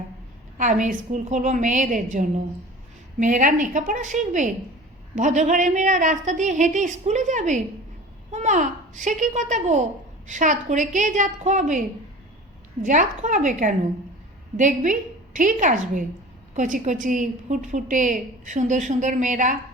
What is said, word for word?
আমি স্কুল খুলবো মেয়েদের জন্য। মেয়েরা লেখাপড়া শিখবে, ভদ্রঘরের মেয়েরা রাস্তা দিয়ে হেঁটে স্কুলে যাবে। ওমা, সে কি কথা গো? সাত করে কে জাত খোয়াবে? জাত খোয়াবে কেন? দেখবি ঠিক আসবে কচি কচি ফুটফুটে সুন্দর সুন্দর মেয়েরা।